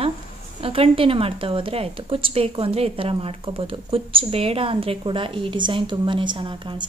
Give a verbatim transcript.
Continue ಮಾಡ್ತಾ ಹೋದರೆ ಆಯಿತು. ಕುಚ್ಚು ಬೇಕು ಅಂದರೆ ಈ ಥರ ಮಾಡ್ಕೋಬೋದು. ಕುಚ್ಚು ಬೇಡ ಅಂದರೆ ಕೂಡ ಈ ಡಿಸೈನ್ ತುಂಬಾ ಚೆನ್ನಾಗಿ ಕಾಣಿಸುತ್ತೆ.